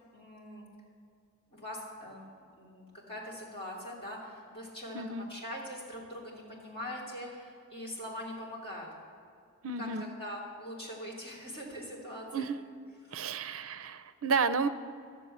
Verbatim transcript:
м, у вас, э, м, какая-то ситуация, да, вы с человеком Мгм. общаетесь, друг друга не понимаете, и слова не помогают. Как Мгм. тогда лучше выйти из этой ситуации? Да, ну